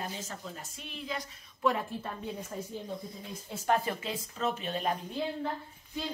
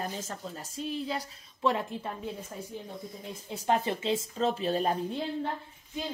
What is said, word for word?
la mesa con las sillas. Por aquí también estáis viendo que tenéis espacio que es propio de la vivienda.